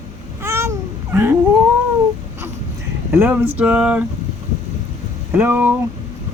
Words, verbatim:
Hello, mister. Hello.